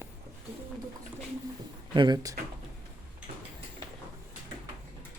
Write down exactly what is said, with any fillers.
Evet.